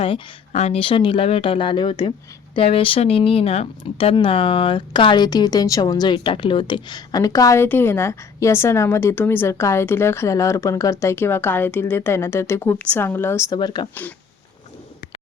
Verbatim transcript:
आहे आणि शनीला भेटायला आले होते। त्यावेळेस शनीनी ना त्यांना काळे तीळ त्यांच्या ओंजळीत टाकले होते आणि काळे तीळ ना या सणामध्ये तुम्ही जर काळे तीळ एखाद्याला अर्पण करताय किंवा काळे तीळ देताय ना तर ते खूप चांगलं असतं बरं का।